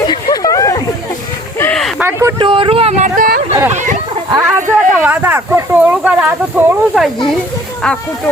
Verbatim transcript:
આખું ટોરું અમારે તો આ જો વાત આખું ટોળું કરે આ તો થોડું થઈ ગયું આખું